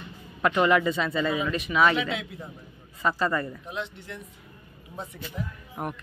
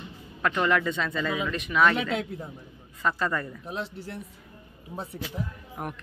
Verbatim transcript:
Patola designs ಎಲ್ಲ ಇದೆ ನೋಡಿ, ಚೆನ್ನಾಗಿದೆ, ಸಖತ್ತಾಗಿದೆ. ಕಲರ್ಸ್ ಡಿಸೈನ್ಸ್ ತುಂಬ ಸಿಗುತ್ತೆ. ಓಕೆ.